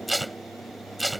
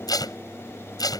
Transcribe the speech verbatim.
(no speech)